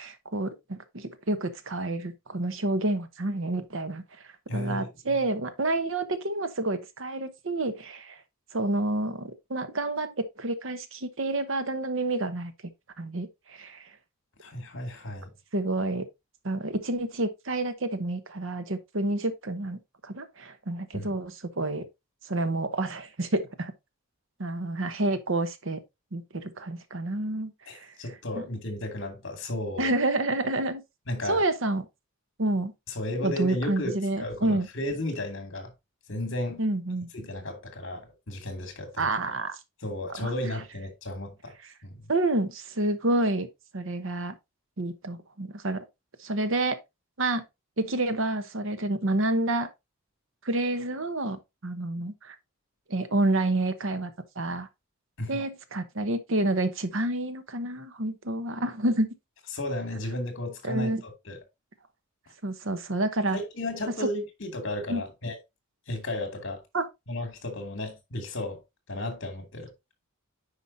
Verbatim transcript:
こうなんかよよく使われるこの表現は何みたいなのがあって、まあ、内容的にもすごい使えるし、その、まあ、頑張って繰り返し聞いていればだんだん耳が慣れていく感じ。はいはいはい。すごいあのいちにちいっかいだけでもいいからじゅっぷんにじゅっぷんなのかななんだけど、うん、すごいそれも私あ並行して見てる感じかな。ちょっと見てみたくなった。そうなんかそうやさんもうそう英語で、ね、よく使うこのフレーズみたいなのが全然ついてなかったから、うんうん、受験でしかやってない。そうちょうどいいなってめっちゃ思った。うん、うん、すごいそれがいいと思う。だからそれでまあできればそれで学んだフレーズをあのえオンライン英会話とかで使ったりっていうのが一番いいのかな本当は。そうだよね、自分でこう使わないとって、うん、そうそうそう。だから最近はチャット ジーピーティー とかあるからね、英会話とかこの人ともねできそうだなって思ってる。